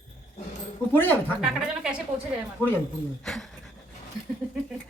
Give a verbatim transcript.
ও পড়ে যাবে, টাকাটা যেন ক্যাশে পৌঁছে যায়, আমার পড়ে যাবে পড়ে যাবে